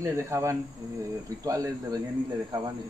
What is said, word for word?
Le dejaban eh, rituales, le venían y le dejaban